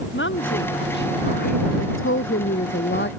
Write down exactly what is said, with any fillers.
Mum thinks I told him he was a light